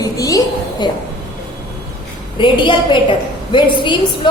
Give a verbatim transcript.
ती radial pattern. When streams flow